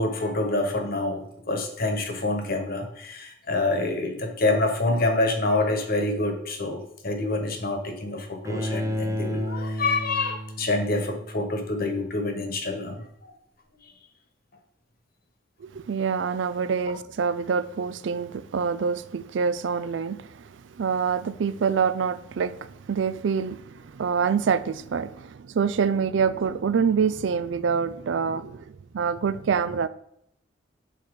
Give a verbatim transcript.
good photographer now because thanks to phone camera. Uh, the camera phone camera is nowadays very good, so everyone is now taking a photos and then they will send their pho- photos to the YouTube and Instagram. Yeah, nowadays, uh, without posting th- uh, those pictures online, uh, the people are not like they feel uh, unsatisfied. Social media could wouldn't be same without uh, a good camera.